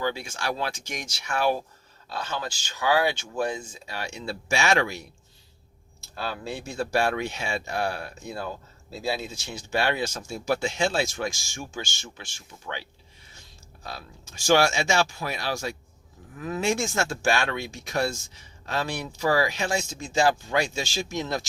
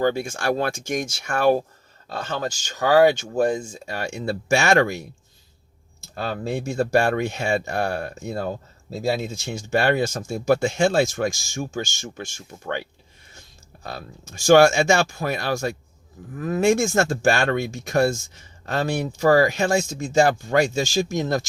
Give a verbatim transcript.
because I want to gauge how uh, how much charge was uh, in the battery. Uh, maybe the battery had, uh, you know, maybe I need to change the battery or something. But the headlights were like super, super, super bright. Um, so at that point, I was like, maybe it's not the battery, because, I mean, for headlights to be that bright, there should be enough